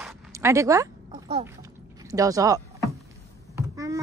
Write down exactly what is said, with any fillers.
Ai thích quá. Đâu sợ.